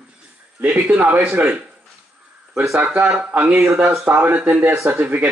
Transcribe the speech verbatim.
ലഭിക്കുന്ന അപേക്ഷകളിൽ ഒരു സർക്കാർ അംഗീകൃത സ്ഥാപനത്തിന്റെ സർട്ടിഫിക്കറ്റ്